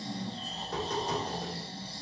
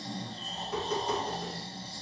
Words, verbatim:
(no speech)